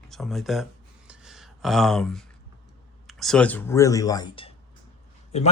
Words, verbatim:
something like that. Um, so it's really light.